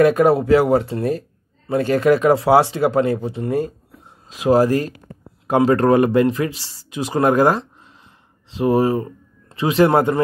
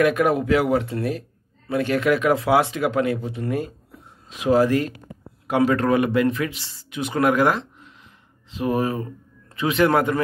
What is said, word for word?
ఎక్కడెక్కడ ఉపయోగపడుతుంది, మనకి ఎక్కడెక్కడ ఫాస్ట్గా పని అయిపోతుంది. సో అది కంప్యూటర్ వల్ల బెనిఫిట్స్ చూసుకున్నారు కదా. సో చూసేది మాత్రమే